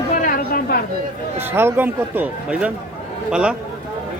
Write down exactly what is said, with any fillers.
শালগম কত ভাইজান পালা?